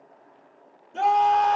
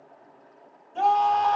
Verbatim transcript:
No!